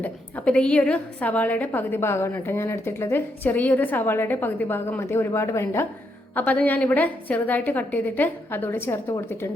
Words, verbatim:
അപ്പോൾ ഇത് ഈ ഒരു സവാളയുടെ പകുതി ഭാഗമാണ് കേട്ടോ ഞാൻ എടുത്തിട്ടുള്ളത്. ചെറിയൊരു സവാളയുടെ പകുതി ഭാഗം മതി, ഒരുപാട് വേണ്ട. അപ്പോൾ അത് ഞാനിവിടെ ചെറുതായിട്ട് കട്ട് ചെയ്തിട്ട് അതോടെ ചേർത്ത് കൊടുത്തിട്ടുണ്ട്.